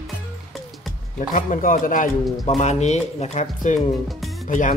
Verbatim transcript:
นะครับมันก็จะได้อยู่ประมาณนี้นะครับซึ่งพยายาม